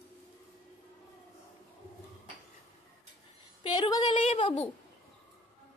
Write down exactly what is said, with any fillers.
Peru बघायला ये बाबू.